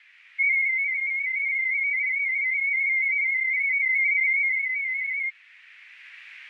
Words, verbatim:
(no speech)